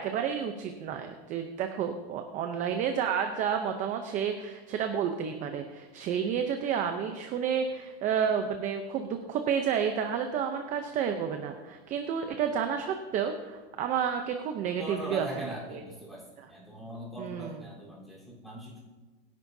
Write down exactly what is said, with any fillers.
একেবারেই উচিত নয়। যে দেখো, অনলাইনে যার যা মতামত সে সেটা বলতেই পারে, সেই নিয়ে যদি আমি শুনে মানে খুব দুঃখ পেয়ে যাই তাহলে তো আমার কাজটা এগোবে না। কিন্তু এটা জানা সত্ত্বেও আমাকে খুব নেগেটিভলি কন্ট্রোলটা থাকে না আর কি, বুঝতে পারছি। হ্যাঁ, তোমার মধ্যে হুম কন্ট্রোলটা থাকে না তোমার যে সু মানসিক